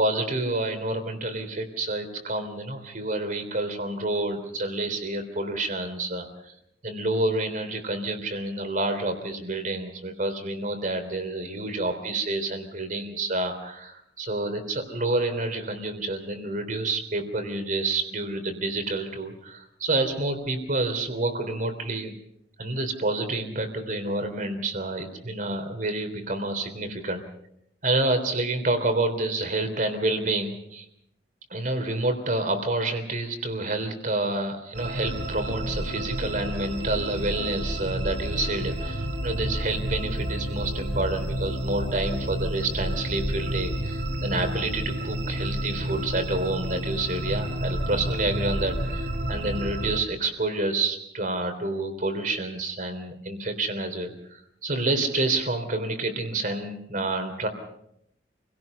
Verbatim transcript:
positive uh, environmental effects uh, it's come, you know, fewer vehicles on road, so less air pollutions, uh, then lower energy consumption in the large office buildings, because we know that there is a huge offices and buildings, uh, so that's a lower energy consumption, then reduce paper uses due to the digital tool. So as more people work remotely, and this positive impact of the environment, uh, it's been a very become a significant. I know it's like in talk about this health and well-being. You know, remote uh, opportunities to health, uh, you know, help promotes the physical and mental uh, wellness uh, that you said. You know, this health benefit is most important because more time for the rest and sleep will take. Then ability to cook healthy foods at a home that you said. Yeah, I'll personally agree on that. And then reduce exposures to, uh, to pollutions and infection as well. So less stress from communicating and uh,